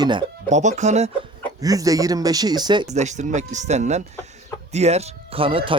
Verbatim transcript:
Yine baba kanı, yüzde yirmi beşi ise özleştirmek istenilen diğer kanı taşı.